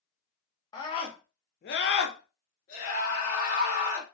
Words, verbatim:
Ah! Ah!